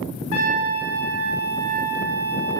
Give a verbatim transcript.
(no speech)